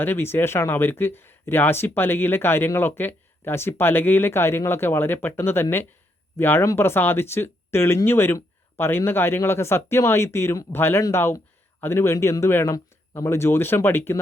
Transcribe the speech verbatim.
വളരെ വിശേഷമാണ്. അവർക്ക് രാശിപ്പലകയിലെ കാര്യങ്ങളൊക്കെ രാശിപ്പലകയിലെ കാര്യങ്ങളൊക്കെ വളരെ പെട്ടെന്ന് തന്നെ വ്യാഴം പ്രസാദിച്ച് തെളിഞ്ഞു വരും. പറയുന്ന കാര്യങ്ങളൊക്കെ സത്യമായി തീരും, ഫലം ഉണ്ടാവും. അതിനു വേണ്ടി എന്ത് വേണം? നമ്മൾ ജ്യോതിഷം പഠിക്കുന്ന